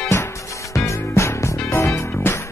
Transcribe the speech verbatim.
(no speech)